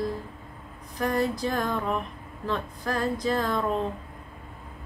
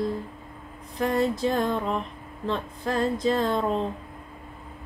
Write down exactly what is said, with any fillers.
Fajara, not fajara.